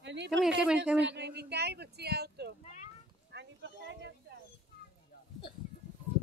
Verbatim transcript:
אני בחדר שם, אני איתי בוציא האוטו. אני בחדר שם.